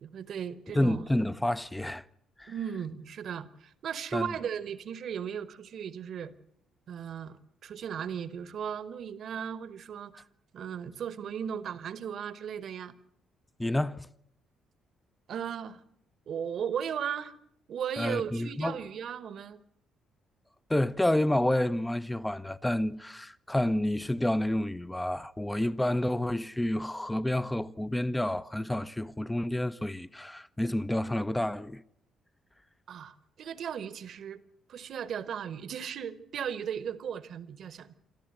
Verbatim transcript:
也会对这种，阵阵的发邪。嗯，是的。那室外但的，你平时有没有出去，就是呃，出去哪里？比如说露营啊，或者说嗯、呃做什么运动，打篮球啊之类的呀？你呢？呃，我我有啊，我呃，有去钓比如说，鱼呀，我们。对，钓鱼嘛，我也蛮喜欢的，但看你是钓哪种鱼吧。我一般都会去河边和湖边钓，很少去湖中间，所以没怎么钓上来过大鱼。啊，这个钓鱼其实不需要钓大鱼，就是钓鱼的一个过程比较像。